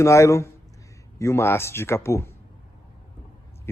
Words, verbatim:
nylon e uma haste de capô.